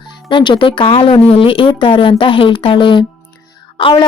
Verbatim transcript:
ನನ್ನ ಜೊತೆ ಕಾಲೋನಿಯಲ್ಲಿ ಇರ್ತಾರೆ ಅಂತ ಹೇಳ್ತಾಳೆ. ಅವಳ